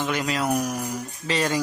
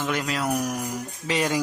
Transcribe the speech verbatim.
Tanggalin mo yung bearing